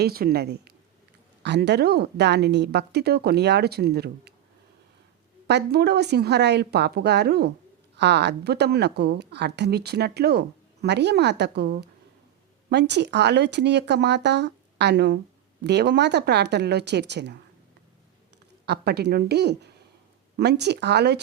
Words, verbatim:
చేయుచున్నది. అందరూ దానిని భక్తితో కొనియాడుచుందురు. పదమూడవ సింహరాయల్ పాపుగారు ఆ అద్భుతమునకు అర్థమిచ్చినట్లు మరియమాతకు మంచి ఆలోచన యొక్క మాత అను దేవమాత ప్రార్థనలో చేర్చెను. అప్పటి నుండి మంచి ఆలోచన